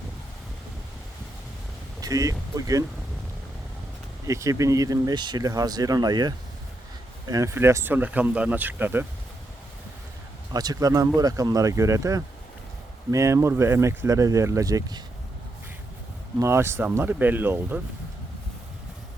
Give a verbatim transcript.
TÜİK bugün iki bin yirmi beş yılı Haziran ayı enflasyon rakamlarını açıkladı. Açıklanan bu rakamlara göre de memur ve emeklilere verilecek maaş zamları belli oldu.